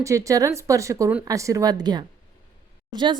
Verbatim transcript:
चे चरण स्पर्श करून आशीर्वाद घ्या. पूजा